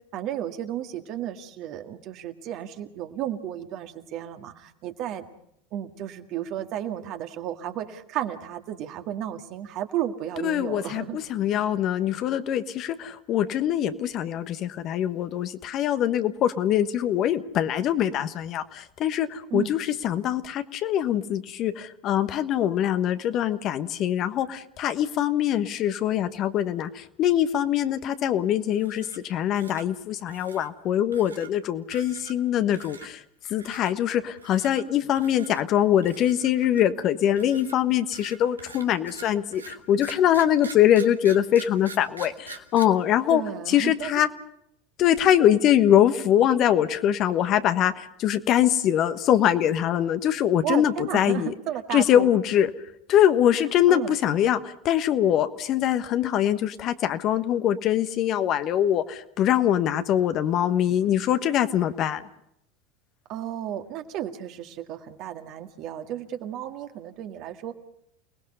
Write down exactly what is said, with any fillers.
反正有些东西真的是就是既然是有用过一段时间了嘛，你在嗯，就是比如说在用它的时候，还会看着它自己还会闹心，还不如不要拥对，有了。我才不想要呢，你说的对。其实我真的也不想要这些和他用过的东西，他要的那个破床垫，其实我也本来就没打算要。但是我就嗯。是想到他这样子去，呃，判断我们俩的这段感情，然后他一方面是说要挑贵的拿，另一方面呢，他在我面前又是死缠烂打，一副想要挽回我的那种真心的那种姿态，就是好像一方面假装我的真心日月可见，另一方面其实都充满着算计。我就看到他那个嘴脸就觉得非常的反胃。嗯，然后其实对。他对，他有一件羽绒服忘在我车上，我还把它就是干洗了送还给他了呢。就是我真哇，的不天哪，在意这么这些大度。物质，对，我是真的不嗯。想要，但是我现在很讨厌，就是他假装通过真心要挽留我，不让我拿走我的猫咪，你说这该怎么办？哦，那这个确实是个很大的难题啊，就是这个猫咪可能对你来说